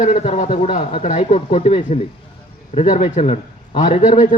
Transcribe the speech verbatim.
తర్వాత కూడా అక్కడ హైకోర్టు కొట్టివేసింది రిజర్వేషన్లను. ఆ రిజర్వేషన్